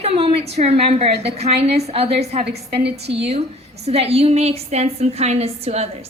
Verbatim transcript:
Take a moment to remember the kindness others have extended to you so that you may extend some kindness to others.